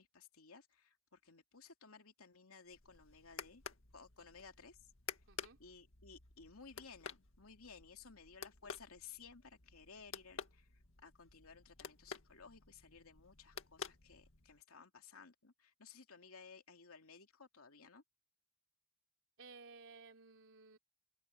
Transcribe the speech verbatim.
pastillas porque me puse a tomar vitamina D con omega D, con omega tres uh-huh. y, y, y muy bien, muy bien, y eso me dio la fuerza recién para querer ir a, a continuar un tratamiento psicológico y salir de muchas cosas que, que me estaban pasando, ¿no? No sé si tu amiga ha ido al médico, todavía no. Eh,